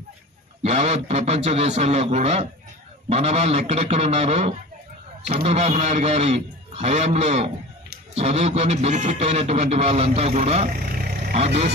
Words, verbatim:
యావత్ ప్రపంచ దేశాల్లో కూడా మన వాళ్ళు ఎక్కడెక్కడున్నారో చంద్రబాబు నాయుడు గారి హయాంలో చదువుకొని బెనిఫిట్ అయినటువంటి వాళ్ళంతా కూడా ఆ దేశ